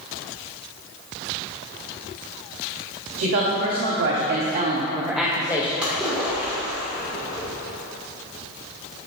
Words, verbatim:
She felt a personal grudge against Ellen for her accusation.